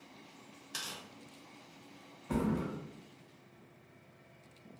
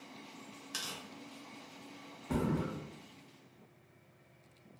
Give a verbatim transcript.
(no speech)